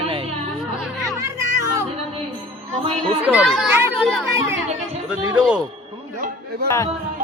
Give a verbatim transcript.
বুঝতে হবে ওটা দিয়ে দেবো।